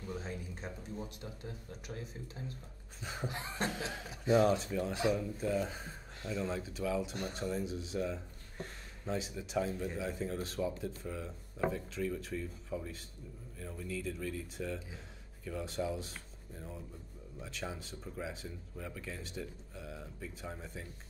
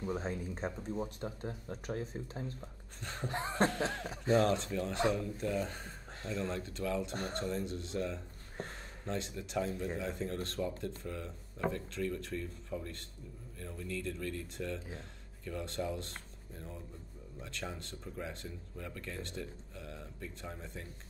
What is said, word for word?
Will Heineken Cup, have you watched that, uh, that tray a few times back? No, to be honest, I don't, uh, I don't like to dwell too much on things. It was uh, nice at the time, but yeah. I think I would have swapped it for a, a victory, which we probably, you know, we needed really to, yeah. to give ourselves, you know, a, a chance of progressing. We're up against yeah. it uh, big time, I think.